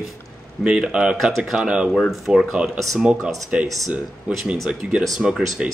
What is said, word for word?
made a katakana word for called a smoker's face, which means like you get a smoker's face